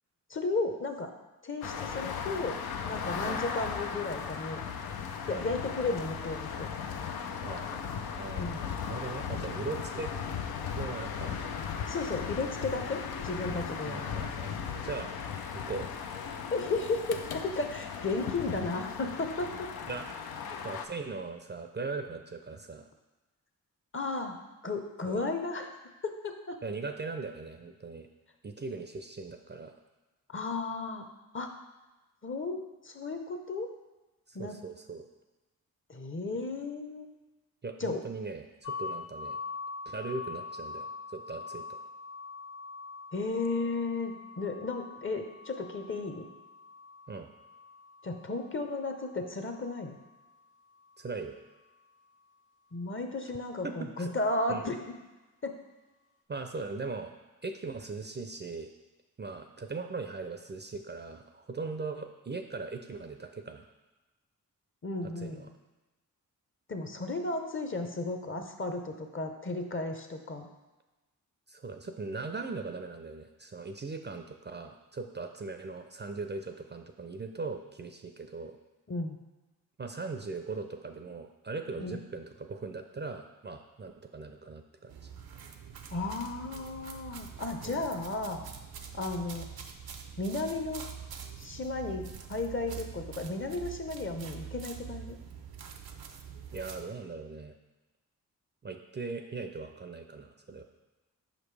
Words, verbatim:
それをなんか提出すると、なんか何時間後ぐらいかに、や焼いてくれるの向こうの人が。うん。あれなんかじゃあ色付けのそうそう、色付けだけ自分たちでやる。じゃあ行こう。なんか現金だな。な暑いのさ具合悪くなっちゃうからさ。ああ、ぐ具合が苦手なんだよね本当に。雪国出身だから。ああ、あ、そうそういうこと？そうそうそう。ええー。いや本当にね、ちょっとなんかね、だるくなっちゃうんだよ。ちょっと暑いと。ええー、ね、なえちょっと聞いていい？うん。じゃあ東京の夏って辛くないの？辛いよ。毎年なんかこうぐたーって、うん、まあそうだね。でも駅も涼しいし、まあ建物に入れば涼しいから、ほとんど家から駅までだけかな、うんうん、暑いのは。でもそれが暑いじゃん、すごく。アスファルトとか照り返しとか。そうだ、ちょっと長いのがダメなんだよね。そのいちじかんとかちょっと厚めのさんじゅうど以上とかのところにいると厳しいけど、うん、まあさんじゅうごどとかでも歩くのじゅっぷんとかごふんだったら、うん、まあなんとかなるかなって感じ。ああ、じゃあ、あの南の島に海外旅行とか、南の島にはもう行けないって感じ？いやー、どうなんだろうね。まあ行ってみないと分かんないかな、それは。